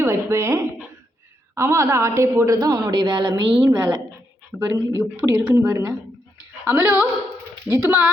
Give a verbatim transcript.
வைப்பேன். அவன் அதை ஆட்டையை போடுறது தான் அவனுடைய வேலை, மெயின் வேலை. பாருங்க எப்படி இருக்குன்னு பாருங்க. அமலு ஜித்துமா